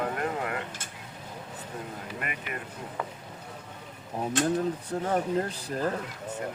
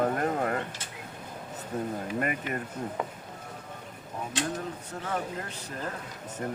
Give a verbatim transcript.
Make it cool. I'm going to